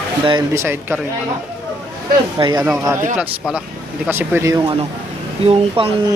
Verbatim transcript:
Dahil di sidecar yung ano. Ay ano, uh, di clutch pala. Hindi kasi pwede yung ano, yung pang